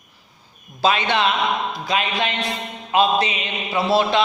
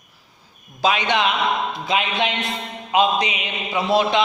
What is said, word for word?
by the guidelines of their promoter